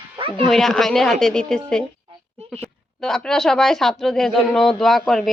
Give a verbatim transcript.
ধইরা আয়নের হাতে দিতেছে। তো আপনারা সবাই ছাত্রদের জন্য দোয়া করবেন।